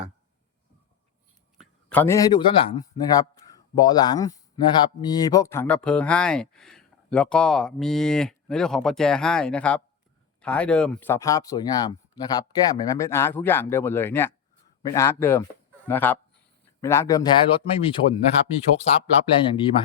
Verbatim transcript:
คราวนี้ให้ดูด้านหลังนะครับเบาะหลังนะครับมีพวกถังดับเพลิงให้แล้วก็มีในเรื่องของประแจให้นะครับท้ายเดิมสภาพสวยงามนะครับแก้มเห็นไหมเป็นอาร์คทุกอย่างเดิมหมดเลยเนี่ยเป็นอาร์คเดิมนะครับเป็นอาร์คเดิมแท้รถไม่มีชนนะครับมีโชคซับรับแรงอย่างดีมา